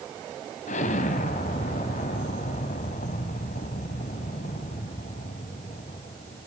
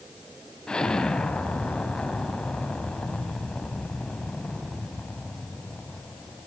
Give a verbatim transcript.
(no speech)